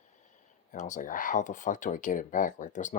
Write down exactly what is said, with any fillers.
And I was like, how the fuck do I get it back? Like, there's no